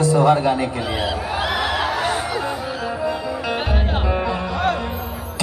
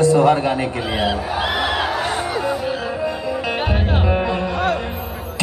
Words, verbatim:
सोहर गाने के लिए आए।